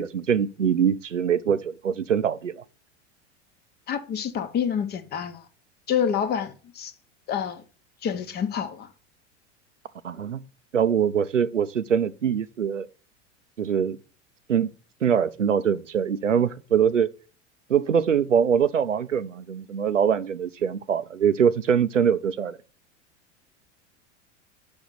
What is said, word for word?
什么？就你你离职没多久以后是真倒闭了？他不是倒闭那么简单了，就是老板呃卷着钱跑了。啊，然后我我是我是真的第一次，就是亲亲耳听到这种事儿。以前我我都是不不都是网网络上网梗嘛，什么什么老板卷着钱跑了，这个结果是真真的有这事儿嘞。